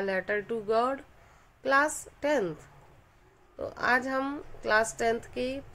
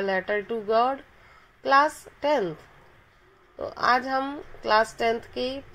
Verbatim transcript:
Letter to God, class tenth. तो आज हम क्लास टेंथ की